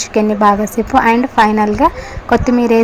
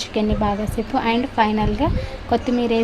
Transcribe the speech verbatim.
చికెన్ని బాగా సేపు అండ్ ఫైనల్గా కొత్తిమీర